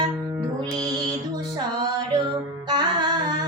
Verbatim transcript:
ধূলি ধূসর